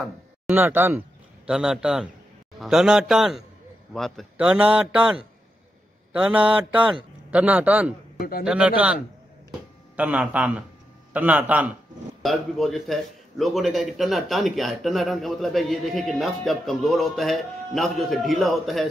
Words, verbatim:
टनाटन टनाटन टनाटन बात टनाटन टनाटन टनाटन टनाटन टनाटन टनाटन। दर्द भी बहुत है। लोगों ने कहा कि टनाटन क्या है। टनाटन का मतलब है ये देखें कि नफ्स जब कमजोर होता है, नफ्स जो से ढीला होता है,